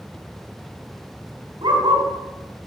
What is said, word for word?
(no speech)